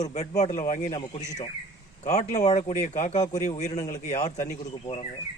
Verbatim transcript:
ஒரு பெட் பாட்டிலை வாங்கி நம்ம குடிச்சிட்டோம். காட்டில் வாழக்கூடிய காக்கா குருவி உயிரினங்களுக்கு யார் தண்ணி கொடுக்க போகிறாங்க?